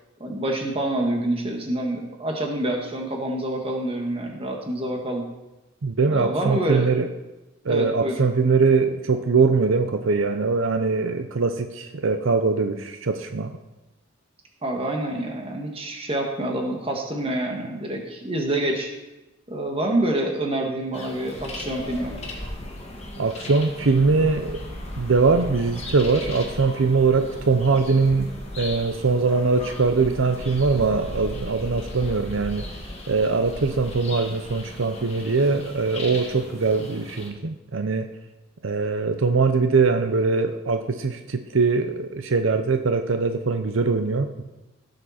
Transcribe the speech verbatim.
Hani başım falan ağrıyor gün içerisinden. Açalım bir aksiyon, kafamıza bakalım diyorum yani. Rahatımıza bakalım. Değil mi? Ee, var Aksiyon mı böyle? filmleri e, Evet, aksiyon buyur. filmleri çok yormuyor değil mi kafayı yani? O yani klasik e, kavga dövüş, çatışma. Abi aynen ya. Yani hiç şey yapmıyor, adamı kastırmıyor yani. Direkt izle geç. Ee, var mı böyle önerdiğin bana bir aksiyon filmi? Aksiyon filmi de var, dizisi de var. Aksiyon filmi olarak Tom Hardy'nin e, son zamanlarda çıkardığı bir tane film var ama ad- adını hatırlamıyorum yani. E, aratırsan Tom Hardy'nin son çıkan filmi diye e, o çok güzel bir filmdi. Yani e, Tom Hardy bir de yani böyle agresif tipli şeylerde, karakterlerde falan güzel oynuyor.